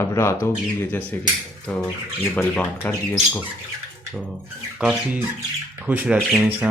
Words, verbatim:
अब रात हो गई है जैसे कि, तो ये बलबान कर दिए इसको। तो काफ़ी खुश रहते हैं इस